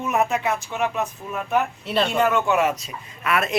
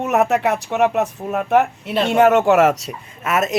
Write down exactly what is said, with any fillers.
ফুল হাতা কাজ করা প্লাস ফুল হাতা ইনারও করা আছে। আর